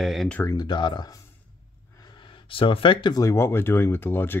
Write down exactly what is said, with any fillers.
entering the data. So effectively what we're doing with the logic